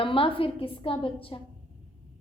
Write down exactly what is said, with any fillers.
अम्मा फिर किसका बच्चा?